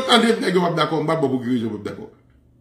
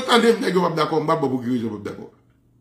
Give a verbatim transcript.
Attendez, vous n'avez pas d'accord, je ne sais pas pour qui raison vous d'accord.